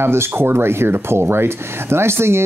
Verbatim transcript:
have this cord right here to pull, right? The nice thing is